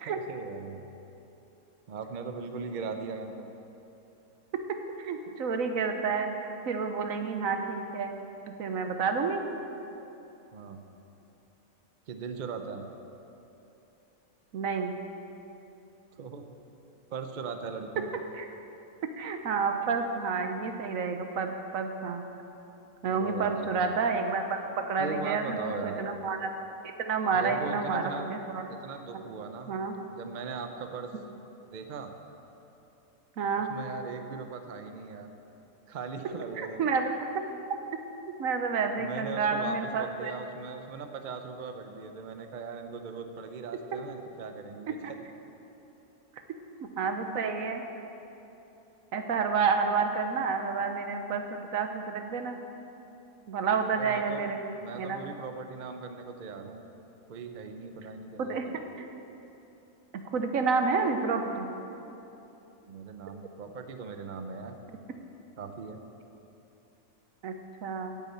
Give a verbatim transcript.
कैसे हुआ? आपने तो बिल्कुल ही गिरा दिया। चोरी करता है फिर वो बोलेंगी हाँ ठीक है, तो फिर मैं बता दूंगी। हाँ, कि दिल चुराता है। नहीं। तो पर्स चुराता है लड़कियों का। हाँ पर्स, हाँ ये सही रहेगा, पर्स पर्स हाँ। मैं वही पर्स चलो चुराता, एक बार पर्स पकड़ा भी एक बात गया तो बताओ उसको यार, इतना मारा, इतना मारा, जब वो इतना इतना मारा इतना पुलिस इतना दुख वाला। हुआ ना, हाँ। जब मैंने आपका पर्स देखा, उसमें यार हाँ। एक भी रुपया था ही नहीं यार, खाली खाली था। मैं तो मैं तो वैसे ही मैंने उसको कंगाल हूँ, मेरे वापस रख पास दिया, उसमें तो। उसमें ना पचास रुपये रख दिए थे। मैंने कहा यार इनको जरूरत पड़ गई रास्ते में तो क्या करेंगे बेचारे। हाँ तो सही है। ऐसा हर बार हर बार करना, हर बार मेरे पर्स में पचास रुपये रख देना, भला होता अरे मैं जाएगा तो मैं तेरे तो बिना। पूरी प्रॉपर्टी नाम करने को तैयार हूँ। कोई है ही नहीं, पता नहीं क्या खुद करता है। खुद के नाम है प्रॉपर्टी। मेरे नाम, प्रॉपर्टी तो मेरे नाम है यार, काफी है। अच्छा।